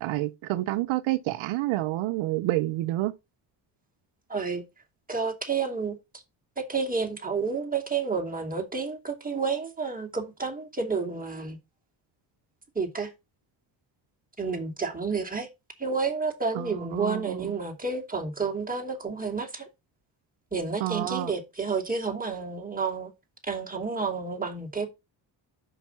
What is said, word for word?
Tại cơm tấm có cái chả đồ á, rồi bì nữa. Rồi, cho cái, ưm, mấy cái game thủ, mấy cái người mà nổi tiếng có cái quán, ơ, cơm tấm trên đường, ờ, gì ta? Đường Bình Trọng thì phải, cái quán đó tên Ờ, gì mình quên rồi, nhưng mà cái phần cơm đó nó cũng hơi mắc á. Nhìn nó trang trí ờ. đẹp vậy thôi chứ hổng ăn ngon ăn hổng ngon bằng cái